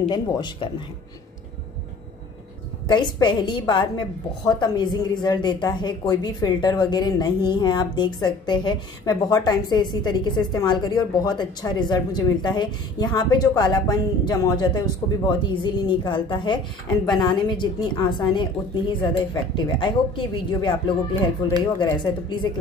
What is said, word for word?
Then wash करना है। Guys पहली बार में बहुत अमेजिंग रिजल्ट देता है, कोई भी फिल्टर वगैरह नहीं है, आप देख सकते हैं। मैं बहुत टाइम से इसी तरीके से इस्तेमाल करी और बहुत अच्छा रिजल्ट मुझे मिलता है। यहाँ पे जो कालापन जमा हो जाता है उसको भी बहुत इजीली निकालता है एंड बनाने में जितनी आसान है उतनी ही ज़्यादा इफेक्टिव है। आई होप कि वीडियो भी आप लोगों के लिए हेल्पफुल रही हो। अगर ऐसा है तो प्लीज़ एक